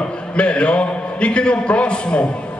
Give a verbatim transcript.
melhor e que no próximo